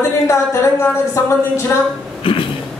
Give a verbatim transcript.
నిండా తెలంగాణకు సంబంధించిన